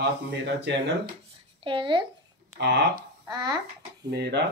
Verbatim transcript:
आप मेरा चैनल आप आप मेरा